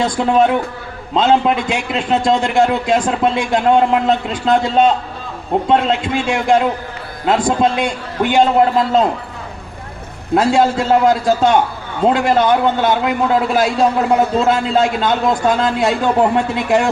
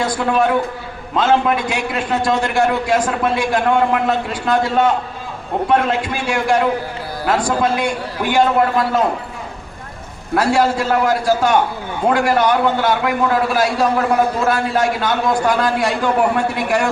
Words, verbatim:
చేసుకున్నవారు మాలంపాటి జయకృష్ణ చౌదరి గారు, కేసరపల్లి గన్నవరం మండలం కృష్ణా జిల్లా, ఉప్పరి లక్ష్మీదేవి గారు, నర్సపల్లి ఉయ్యాలవాడ మండలం నంద్యాల జిల్లా వారి జత మూడు వేల ఆరు వందల అరవై మూడు అడుగుల ఐదు అంగుళముల దూరాన్ని లాగి నాలుగో స్థానాన్ని ఐదో బహుమతిని కైవసం